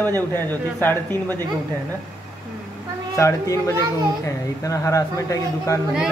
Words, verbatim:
बजे उठे हैं ज्योति? साढ़े तीन बजे के उठे हैं ना? साढ़े तीन बजे के उठे हैं। इतना हरासमेंट है कि दुकान में